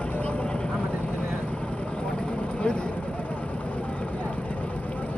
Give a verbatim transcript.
আমাদের